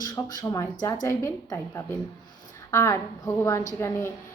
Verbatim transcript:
সব সময় যা চাইবেন তাই পাবেন। আর ভগবান সেখানে